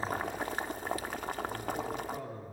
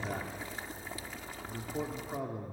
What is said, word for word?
Important problem.